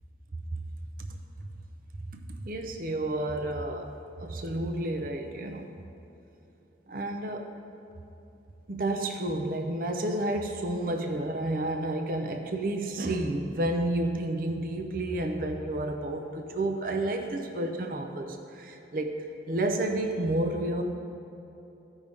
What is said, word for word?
Yes, you are uh, absolutely right, you know. And uh, that's true. Like messages hide so much here, I- and I can actually see when you thinking deeply and when you are about to joke. I like this version of us, like less edit, more real.